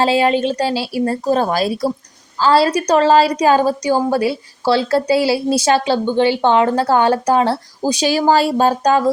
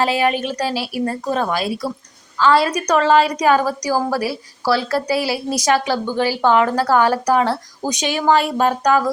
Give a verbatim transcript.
മലയാളികൾ തന്നെ ഇന്ന് കുറവായിരിക്കും. ആയിരത്തി തൊള്ളായിരത്തി അറുപത്തി ഒമ്പതിൽ കൊൽക്കത്തയിലെ നിശാ ക്ലബ്ബുകളിൽ പാടുന്ന കാലത്താണ് ഉഷയുമായി ഭർത്താവ്